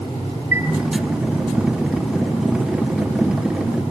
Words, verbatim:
(no speech)